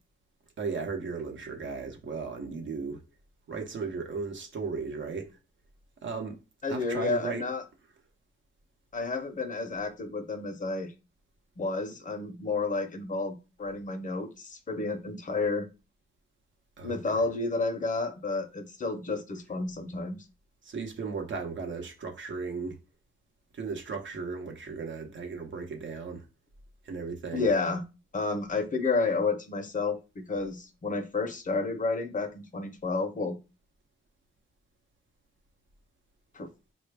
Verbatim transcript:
Oh yeah, I heard you're a literature guy as well, and you do write some of your own stories, right? Um, I I've do, tried to yeah. I'm write. not, I haven't been as active with them as I was. I'm more like involved writing my notes for the en- entire Okay. mythology that I've got, but it's still just as fun sometimes. So you spend more time kind of structuring, doing the structure and what you're gonna, how you're gonna break it down and everything. Yeah. Um, I figure I owe it to myself because when I first started writing back in twenty twelve, well,